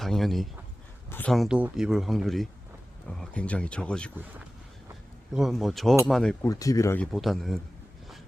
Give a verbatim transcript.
당연히 부상도 입을 확률이 어, 굉장히 적어지고요. 이건 뭐 저만의 꿀팁이라기보다는